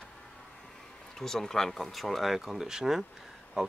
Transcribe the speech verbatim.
Tools on climate control, air conditioning, how